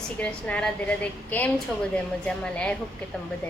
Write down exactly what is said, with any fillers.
શ્રી કૃષ્ણ, રાધે રાધે. કેમ છો બધા? મજામાં ને? આઈ હોપ કે તમે બધા